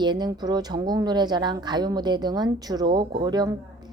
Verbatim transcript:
예능 프로, 전국 노래자랑, 가요 무대 등은 주로 고령